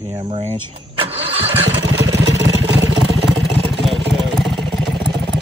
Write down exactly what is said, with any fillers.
P M range.